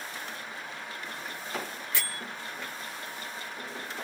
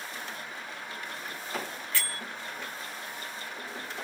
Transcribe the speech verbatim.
(no speech)